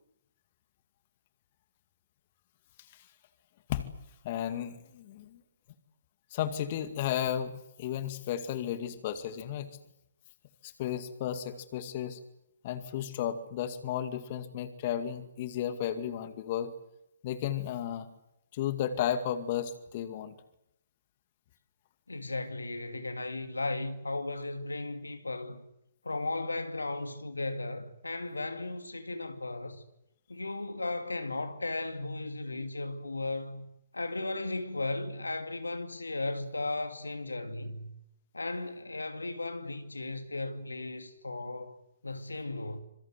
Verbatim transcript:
And some cities have even special ladies buses, you know, ex- express bus expresses and few stop. The small difference make traveling easier for everyone because they can uh, choose the type of bus they want. Exactly, Ritik, and I like how buses bring people from all backgrounds together. And when you sit in a bus, you uh, cannot tell who is rich or poor. Everyone is equal, everyone shares the same journey, and everyone reaches their place through the same road.